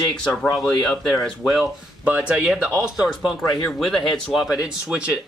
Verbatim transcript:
six are probably up there as well. But uh, you have the All-Stars Punk right here with a head swap. I did switch it